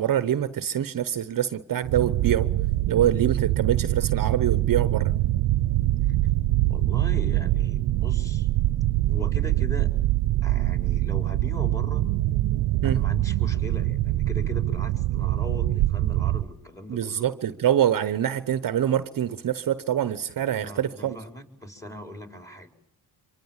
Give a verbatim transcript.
بره، ليه ما ترسمش نفس الرسم بتاعك ده وتبيعه؟ اللي هو ليه ما تكملش في الرسم العربي وتبيعه بره؟ والله يعني بص، هو كده كده يعني لو هبيعه بره انا ما عنديش مشكله، يعني انا كده كده بالعكس انا هروج للفن العربي والكلام ده كله. بالظبط، تروج يعني من ناحيه ان انت تعمله ماركتينج، وفي نفس الوقت طبعا السعر انا هيختلف انا خالص. فاهمك، بس انا هقول لك على حاجه.